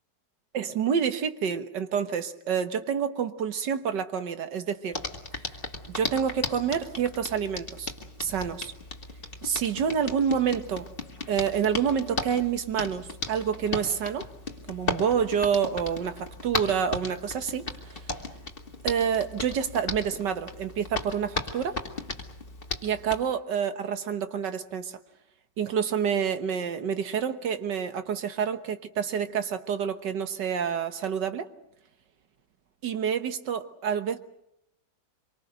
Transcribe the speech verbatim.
Es muy difícil. Entonces, eh, yo tengo compulsión por la comida, es decir, yo tengo que comer ciertos alimentos sanos. Si yo en algún momento, eh, en algún momento cae en mis manos algo que no es sano, como un bollo o una factura o una cosa así, eh, yo ya está, me desmadro. Empieza por una factura y acabo eh, arrasando con la despensa. Incluso me, me- me dijeron que me aconsejaron que quitase de casa todo lo que no sea saludable y me he visto al vez